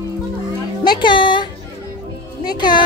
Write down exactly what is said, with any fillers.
Mecca! Mecca!